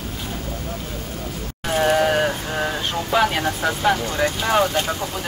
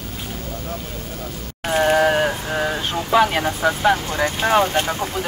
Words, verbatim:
Župan je na sastanku rekao da kako bude